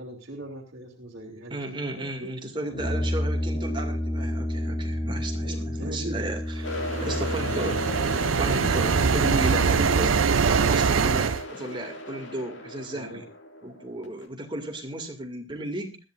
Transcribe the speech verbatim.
نشيله هتلاقي اسمه زي امم انت فاكر ده الان شو كنت تقول عمل دي معايا. اوكي اوكي نايس نايس نايس لا استفاد كل لاعب كل دور حذاء ذهبي وده كله في نفس الموسم في البريمير ليج